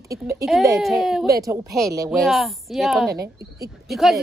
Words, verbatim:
ikubethe ikubethe uphele wes yaqonda ne because